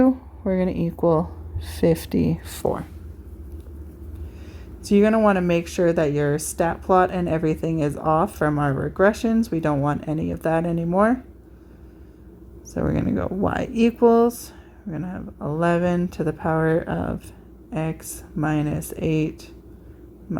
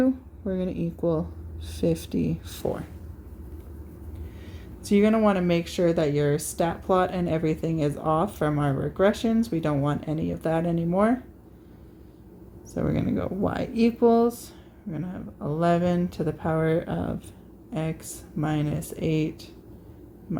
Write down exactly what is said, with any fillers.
we're going to equal fifty-four. So you're going to want to make sure that your stat plot and everything is off from our regressions. We don't want any of that anymore. So we're going to go y equals, we're going to have eleven to the power of x minus eight